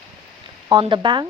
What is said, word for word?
On the bank